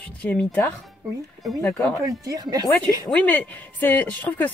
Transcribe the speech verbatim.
tu t'y es mis tard. Oui, oui, d'accord. On peut le dire, merci. Ouais, tu... Oui, mais c'est, je trouve que